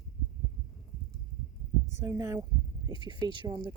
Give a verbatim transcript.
So now if you feet are on the